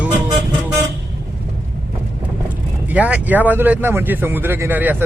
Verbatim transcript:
या या बाजूला आहेत ना म्हणजे समुद्र किनारी असं